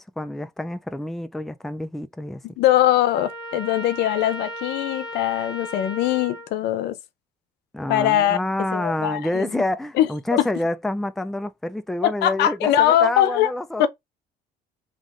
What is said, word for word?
cuando ya están enfermitos, ya están viejitos y así. No, es donde llevan las vaquitas, los cerditos, para que se Ah, yo muevan. decía, muchacha, ya estás matando a los perritos. Y bueno, ya, ya, Ay, ya se me estaban no. aguando los ojos.